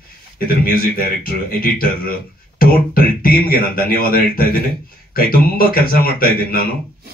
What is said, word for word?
ಇದರ music director, editor, total ಟೀಮ್ಗೆ ನಾನು ಧನ್ಯವಾದ ಹೇಳ್ತಾ ಇದ್ದೀನಿ. ಕೈ ತುಂಬಾ ಕೆಲಸ ಮಾಡ್ತಾ ಇದ್ದೀನಿ ನಾನು.